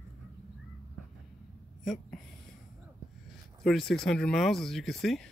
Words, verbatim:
Yep. thirty-six hundred miles, as you can see.